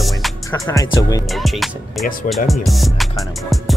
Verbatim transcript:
It's a win. It's a win. They're chasing. I guess we're done here. I kind of won.